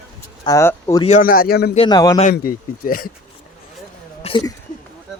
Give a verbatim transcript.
આ ઉરિયો ને આર્યન એમ કે નાવાના એમ કે પીછે